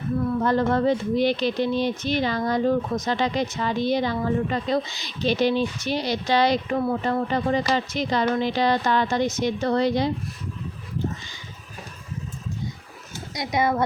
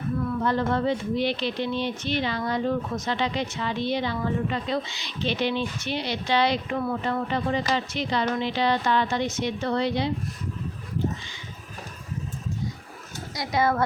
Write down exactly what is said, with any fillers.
ভালোভাবে ধুয়ে কেটে নিয়েছি। রাঙালুর খোসাটাকে ছাড়িয়ে রাঙালুটাকেও কেটে নিচ্ছি। এটা একটু মোটা মোটা করে কাটছি কারণ এটা তাড়াতাড়ি সেদ্ধ হয়ে যায়। এটা